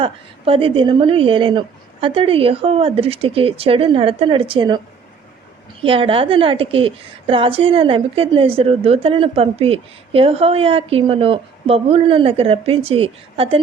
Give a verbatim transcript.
పది దినములు ఏలెను. అతడు యెహోవా దృష్టికి చెడు నడత నడిచెను. ఏడాది నాటికి రాజైన నెబుకద్నెజరు దూతలను పంపి యెహోయాకీమును బబులోనునకు రప్పించి అతని